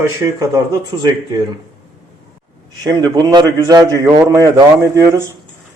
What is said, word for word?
kaşığı kadar da tuz ekliyorum. Şimdi bunları güzelce yoğurmaya devam ediyoruz.